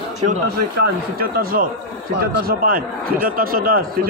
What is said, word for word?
चौदह सौ इक्यावन, सतहत्तर सौ, सतहत्तर सौ पाँच, सतहत्तर सौ दस,